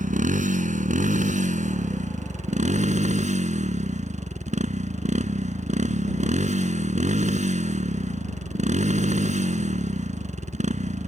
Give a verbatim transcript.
(no speech)